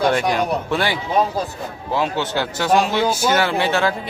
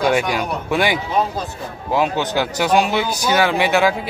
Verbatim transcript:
ekan. Bunang? Bom ko'skar. Bom ko'skar. Chasonboy kishilar meydaraga